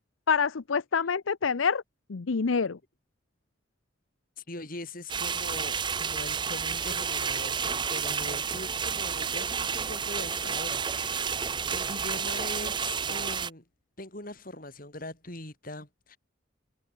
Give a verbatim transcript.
para supuestamente tener dinero. Sí, oye, ese es como, como el común denominador, pero el dilema es, eh, tengo una formación gratuita,